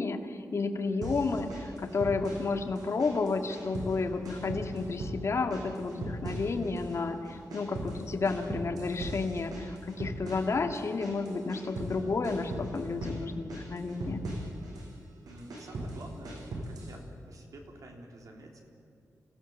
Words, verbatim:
или приемы, которые вот можно пробовать, чтобы вот находить внутри себя вот это вот вдохновение на, ну, как вот у тебя, например, на решение каких-то задач или, может быть, на что-то другое, на что там людям нужно вдохновение. Самое главное, как я себе, по крайней мере, заметил,